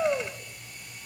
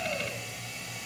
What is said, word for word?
(no speech)